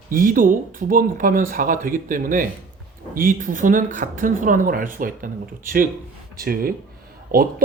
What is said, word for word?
이도 두 번 곱하면 사가 되기 때문에 이 두 수는 같은 수라는 걸 알 수가 있다는 거죠. 즉, 즉 어떤